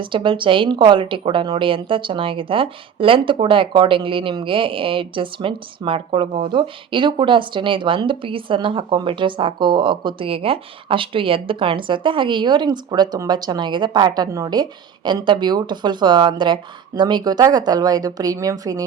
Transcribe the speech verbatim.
Adjustable chain quality ಕೂಡ ನೋಡಿ ಎಂತ ಚೆನ್ನಾಗಿದೆ. ಲೆಂತ್ ಕೂಡ ಅಕಾರ್ಡಿಂಗ್ಲಿ ನಿಮಗೆ ಅಡ್ಜಸ್ಟ್ಮೆಂಟ್ಸ್ ಮಾಡ್ಕೊಳ್ಬಹುದು. ಇದು ಕೂಡ ಅಷ್ಟೇ, ಇದು ಒಂದು ಪೀಸನ್ನು ಹಾಕೊಂಡ್ಬಿಟ್ರೆ ಸಾಕು ಕುತ್ತಿಗೆಗೆ, ಅಷ್ಟು ಎದ್ದು ಕಾಣಿಸುತ್ತೆ. ಹಾಗೆ ಇಯರಿಂಗ್ಸ್ ಕೂಡ ತುಂಬ ಚೆನ್ನಾಗಿದೆ. ಪ್ಯಾಟರ್ನ್ ನೋಡಿ ಎಂತ ಬ್ಯೂಟಿಫುಲ್, ಅಂದರೆ ನಮಗೆ ಗೊತ್ತಾಗತ್ತಲ್ವ ಇದು ಪ್ರೀಮಿಯಂ ಫಿನಿಶ್